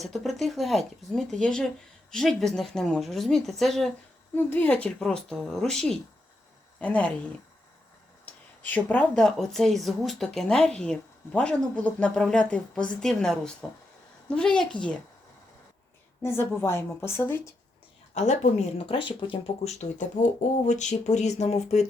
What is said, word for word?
то притихли геть, розумієте, я же жити без них не можу, розумієте, це ж, ну, двигатель просто, рушій енергії. Щоправда, оцей згусток енергії бажано було б направляти в позитивне русло. Ну, вже як є. Не забуваємо посолити, але помірно, краще потім покуштуйте, бо овочі по-різному впитують.